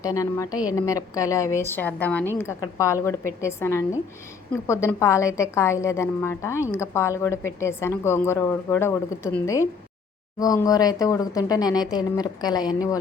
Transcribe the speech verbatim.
పెట్టానమాట. ఎండుమిరపకాయలు అవి వేసి చేద్దామని ఇంకా అక్కడ పాలు కూడా పెట్టేశానండి. ఇంకా పొద్దున పాలు అయితే కాయలేదనమాట. ఇంకా పాలు కూడా పెట్టేశాను. గోంగూర కూడా ఉడుకుతుంది. గోంగూర అయితే ఉడుకుతుంటే నేనైతే ఎండుమిరపకాయలు అవన్నీ